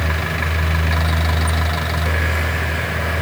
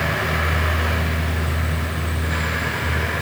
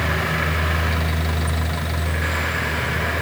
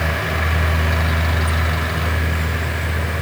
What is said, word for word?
(no speech)